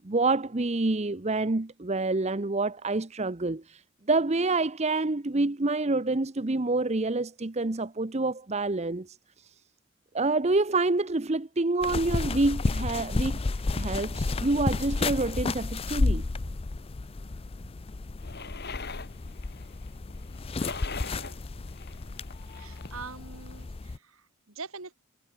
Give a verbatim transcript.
what we went well and what I struggle. The way I can tweak my routines to be more realistic and supportive of balance. Uh, do you find that reflecting on your week ha- week helps you adjust your routines effectively? Um, Definitely.